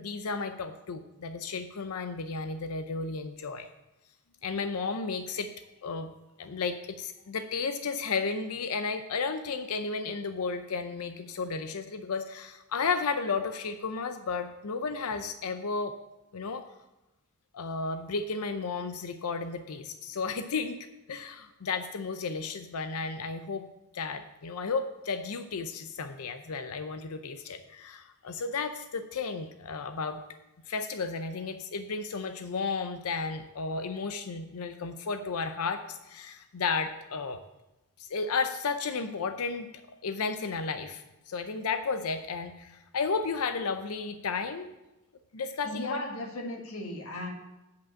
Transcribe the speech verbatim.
These are my top two. That is sheer kurma and biryani that I really enjoy. And my mom makes it uh, like it's the taste is heavenly, and I, I don't think anyone in the world can make it so deliciously, because I have had a lot of sheer kurmas, but no one has ever, you know, uh, breaking my mom's record in the taste. So I think that's the most delicious one, and I hope that you know I hope that you taste it someday as well. I want you to taste it. Uh, so that's the thing uh, about festivals, and I think it's it brings so much warmth and uh, emotional comfort to our hearts that uh, s- are such an important events in our life. So I think that was it, and I hope you had a lovely time discussing about. Yeah, definitely.